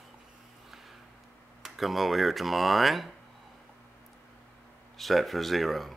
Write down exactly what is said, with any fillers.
Come over here to mine, set for zero.